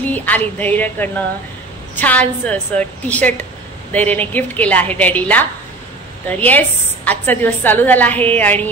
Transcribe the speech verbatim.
मी आणि धैर्यकडनं छानसं असं टी शर्ट धैर्यने गिफ्ट केलं आहे डॅडीला। तर येस, आजचा दिवस चालू झाला आहे आणि